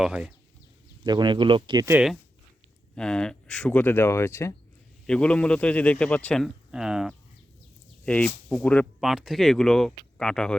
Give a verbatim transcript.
হয়। দেখুন এগুলো কেটে শুকোতে দেওয়া হয়েছে। এগুলো মূলত যে দেখতে পাচ্ছেন এই পুকুরের পাড় থেকে এগুলো কাটা হয়েছে।